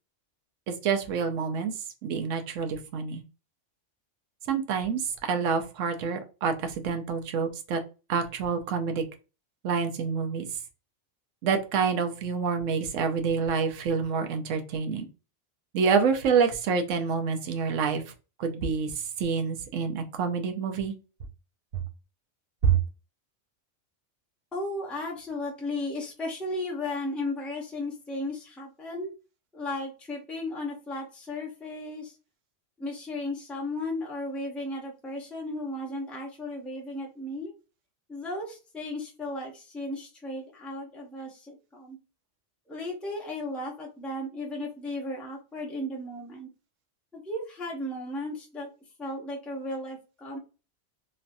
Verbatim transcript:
It's just real moments being naturally funny. Sometimes I laugh harder at accidental jokes than actual comedic lines in movies. That kind of humor makes everyday life feel more entertaining. Do you ever feel like certain moments in your life could be scenes in a comedy movie? Oh, absolutely, especially when embarrassing things happen, like tripping on a flat surface, mishearing someone, or waving at a person who wasn't actually waving at me. Those things feel like scenes straight out of a sitcom. Later, I laugh at them even if they were awkward in the moment. Have you had moments that felt like a real life com-